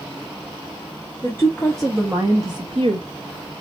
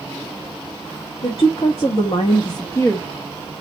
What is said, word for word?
The two parts of the mind disappear.